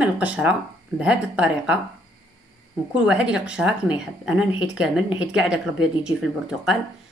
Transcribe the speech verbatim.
القشره بهذه الطريقه، وكل واحد يقشرها كما يحب. انا نحيت كامل، نحيت كاع داك الابيض يجي في البرتقال